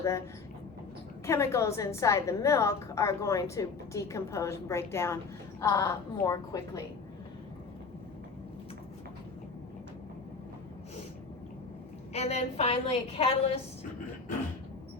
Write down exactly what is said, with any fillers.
The chemicals inside the milk are going to decompose and break down uh, more quickly. And then finally, a catalyst